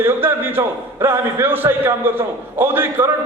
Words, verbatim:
योगदान दिन्छौँ र हामी व्यवसायिक काम गर्छौँ। औद्योगिकरण